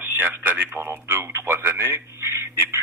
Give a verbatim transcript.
s'y installer pendant deux ou trois années et puis